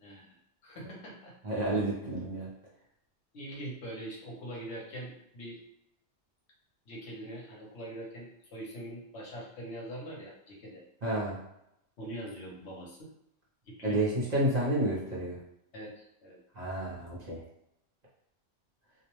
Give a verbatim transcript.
Hayal ettim ya. İlk böyle işte okula giderken bir ceketine, hani okula giderken soy ismin baş harflerini yazarlar ya cekete. Ha. Onu yazıyor babası. E, İple. değişmişten bir sahne mi gösteriyor? Evet, evet. Ha, okey.